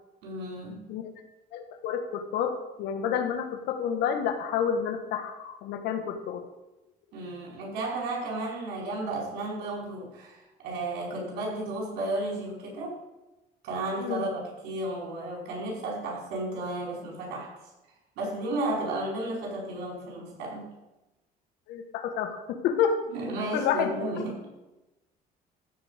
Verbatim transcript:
إمم. إن أنا أنزل كورس كورسات، يعني بدل ما أنا كورسات أونلاين لأ أحاول إن أنا أفتح مكان كورسات. إمم، أنتِ عارفة إن أنا كمان جنب أسنان برضه آآ كنت بادّي دروس biology وكده، كان عندي إمم. طلبة كتير و وكان نِفْسي أفتح center يعني بس ما فتحتش، بس دي ما هتبقى من ضمن خططي برضه في المستقبل. افتحوا سوا كل ماشي واحد يالّا بينا.